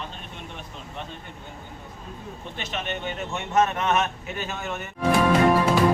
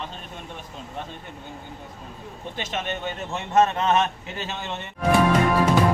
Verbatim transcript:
उत्तिष्ठान् भयं भारकाः